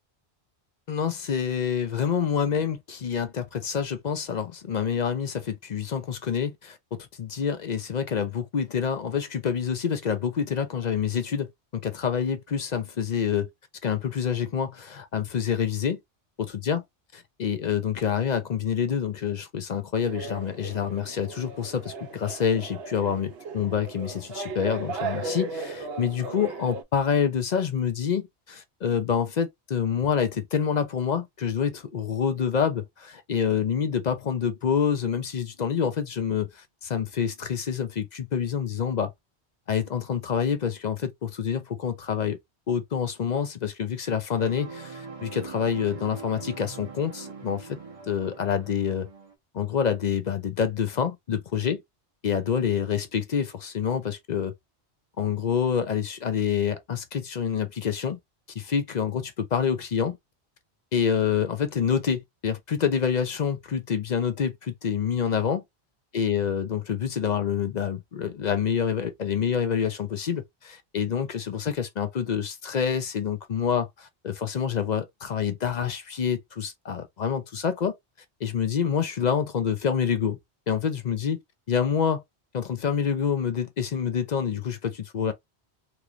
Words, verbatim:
Non, c'est vraiment moi-même qui interprète ça, je pense. Alors, c ma meilleure amie, ça fait depuis huit ans qu'on se connaît, pour tout te dire et c'est vrai qu'elle a beaucoup été là. En fait, je culpabilise aussi parce qu'elle a beaucoup été là quand j'avais mes études. Donc elle travaillait plus, ça me faisait, heu, parce qu'elle est un peu plus âgée que moi, elle me faisait réviser, pour tout te dire et heu, donc elle arrivait à combiner les deux. Donc heu, je trouvais ça incroyable et je la remer et je la remercierai toujours pour ça parce que grâce à elle, j'ai pu avoir mes mon bac et mes études supérieures, donc je la remercie. Mais du coup, en parallèle de ça, je me dis, heu, bah, en fait, heu, moi, elle a été tellement là pour moi que je dois être redevable et heu, limite de pas prendre de pause, même si j'ai du temps libre, en fait, je me ça me fait stresser, ça me fait culpabiliser en me disant: «Bah, à être en train de travailler» parce qu'en fait, pour tout dire, pourquoi on travaille autant en ce moment, c'est parce que vu que c'est la fin d'année, vu qu'elle travaille, heu, dans l'informatique à son compte, bah, en fait, heu, elle a des, heu, en gros, elle a des, bah, des dates de fin de projet et elle doit les respecter forcément parce que en gros, elle est su elle est inscrite sur une application qui fait qu'en gros, tu peux parler aux clients et heu, en fait, tu es noté. C'est-à-dire plus tu as d'évaluations, plus tu es bien noté, plus tu es mis en avant et heu, donc le but, c'est d'avoir le la le la meilleure éva les meilleures évaluations possibles et donc c'est pour ça qu'elle se met un peu de stress et donc moi, heu, forcément, je la vois travailler d'arrache-pied, tout ç à vraiment tout ça, quoi et je me dis: «Moi, je suis là en train de faire mes Lego» et en fait, je me dis: «Il y a moi qui est en train de faire mes Lego, me dét essayer de me détendre et du coup, je suis pas du tout là